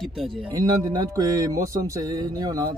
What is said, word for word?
किया जाए। इन्होंने दिनों कोई मौसम से नहीं होना